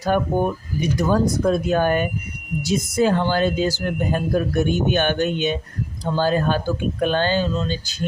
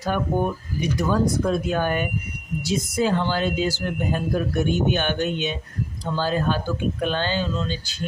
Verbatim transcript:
व्यवस्था को विध्वंस कर दिया है, जिससे हमारे देश में भयंकर गरीबी आ गई है। हमारे हाथों की कलाएं उन्होंने छीन